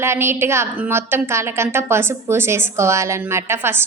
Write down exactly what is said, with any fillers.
అలా నీట్గా మొత్తం కాళ్ళకంతా పసుపు పూసేసుకోవాలన్నమాట. ఫస్ట్